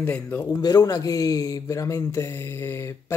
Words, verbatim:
Un Verona che veramente